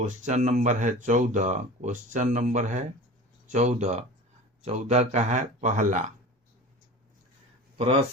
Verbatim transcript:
Question number है चौदह। Question number है चौदह। चौदह का है पहला प्रश्न।